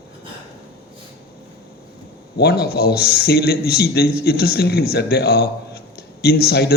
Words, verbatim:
one of our salient, you see, the interesting thing is that there are insiders